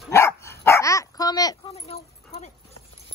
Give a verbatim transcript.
Ah, Comet. Comet, no. Comet.